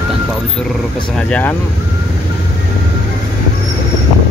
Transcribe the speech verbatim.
tanpa unsur kesengajaan.